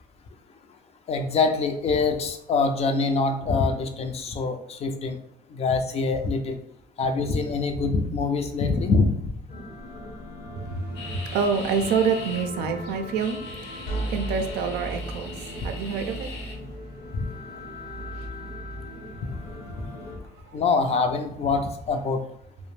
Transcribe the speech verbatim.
Exactly, it's a journey, not a distance. So shifting grassy a little. Have you seen any good movies lately? Oh, I saw that new sci-fi film, Interstellar Echoes. Have you heard of it? No, I haven't. What's about?